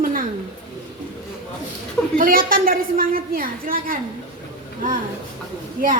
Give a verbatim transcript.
menang. Kelihatan dari semangatnya, silakan. Nah, ya.